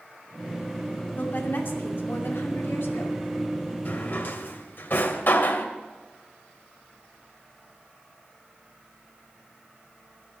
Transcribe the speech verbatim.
built by the Mexicans more than one hundred years ago.